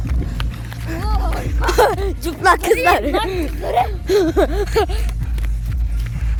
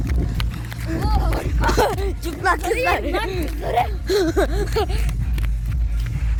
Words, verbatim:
Çıplak kızlar.